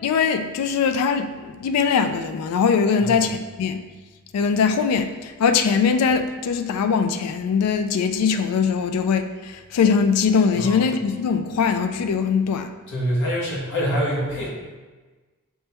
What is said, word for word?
因为就是他一边两个人嘛，然后有一个人在前面，有一个人在后面，然后前面在就是打往前的截击球的时候就会非常激动人心，因为那速度很快，然后距离又很短。对对，他又是，而且还有一个配。